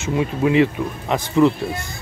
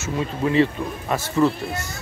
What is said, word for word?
Muito bonito as frutas.